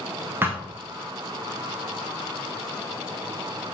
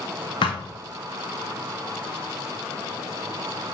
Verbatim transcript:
(no speech)